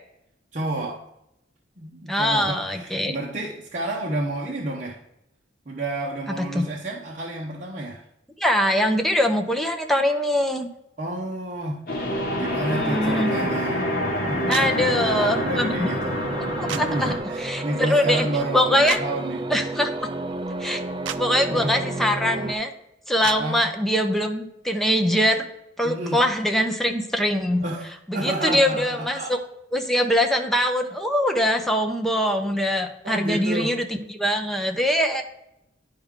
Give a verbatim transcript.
Cowok. Cowok. Oh, oke. Berarti sekarang udah mau ini dong ya? Udah udah mau Apa tuh? lulus S M A kali yang pertama ya? Iya, yang gede udah mau kuliah nih tahun ini. Oh, gimana tuh ceritanya? Aduh, Ngobrol-ngobrol kayak gitu. Nih gue seru deh. sekarang baru Pokoknya, baru tahu nih. pokoknya gue kasih saran ya. Selama Ah, dia belum teenager, peluklah mm-mm. dengan sering-sering. Begitu dia udah masuk usia belasan tahun, uh, udah sombong, udah Oh harga dirinya gitu. udah tinggi banget. Eh,